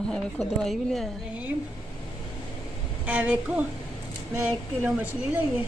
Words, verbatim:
है देखो दवाई भी ले आया। ए देखो मैं एक किलो मछली लाई है,